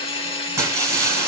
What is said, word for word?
(no speech)